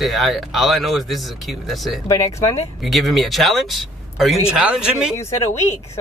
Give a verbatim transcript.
I all I know is this is a cute. That's it. By next Monday? You giving me a challenge? Are you we, challenging you, me? You said a week. So